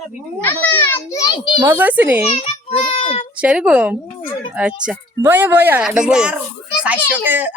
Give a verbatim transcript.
মজা হয়েছে নি সেরকম? আচ্ছা বইয়া বইয়া